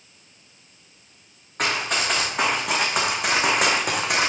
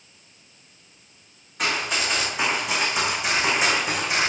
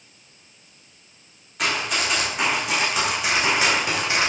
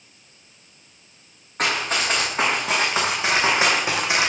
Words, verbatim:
(no speech)